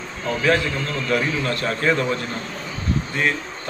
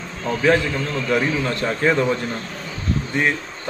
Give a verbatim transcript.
او بیا چې کوم نو غریلو نه چاکه د وجنه د